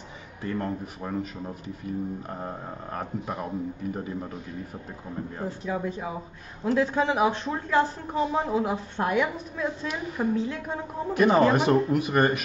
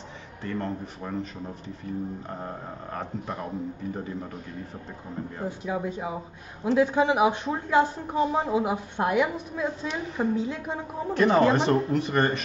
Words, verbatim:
Thema und wir freuen uns schon auf die vielen äh, atemberaubenden Bilder, die wir da geliefert bekommen werden. Das glaube ich auch. Und jetzt können auch Schulklassen kommen und auf Feiern, hast du mir erzählt, Familien können kommen? Genau, also unsere